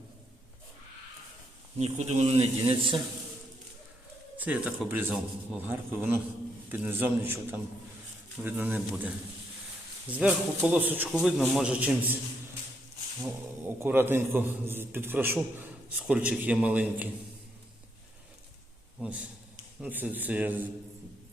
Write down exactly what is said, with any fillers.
Нікуди воно не дінеться. Це я так обрізав болгаркою, воно під низом нічого там видно не буде. Зверху полосочку видно, може чимось акуратненько підкрашу, скольчик є маленький. Ось. Ну, це, це я